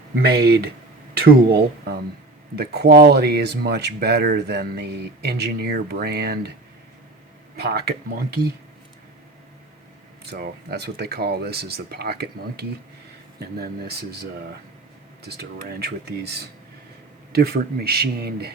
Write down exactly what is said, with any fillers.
made tool. Um, the quality is much better than the Engineer brand Pocket Monkey. So that's what they call this, is the Pocket Monkey. And then this is uh, just a wrench with these different machined